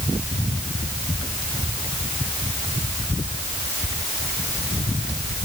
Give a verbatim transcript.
(no speech)